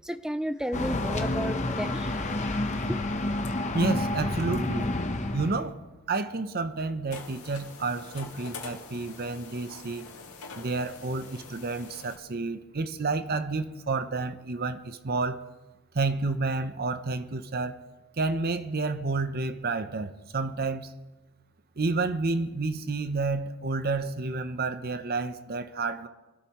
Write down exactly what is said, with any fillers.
So, can you tell me more about them? Yes, absolutely. You know, I think sometimes that teachers also feel happy when they see their old students succeed. It's like a gift for them, even a small thank you, ma'am, or thank you, sir, can make their whole day brighter. Sometimes even when we see that elders remember their lines that hard